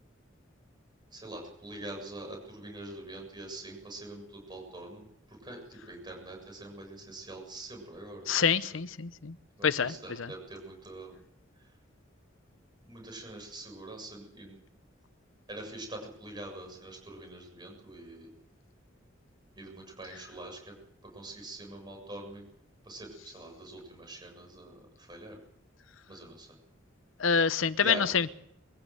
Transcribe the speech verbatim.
sei lá, tipo, ligares a, a turbinas de vento e assim, para ser mesmo tudo autónomo, porque tipo, a internet é sempre mais essencial de sempre agora. Sim, sim, sim, sim. Pois é, pois é. Deve ter muita, muitas cenas de segurança e era fixe estar tipo, ligado a cenas de turbinas de vento e, e de muitos painéis solares, que é para conseguir ser mesmo autónomo e para ser, sei lá, das últimas cenas a falhar. Mas eu não sei. Uh, sim, também yeah. não sei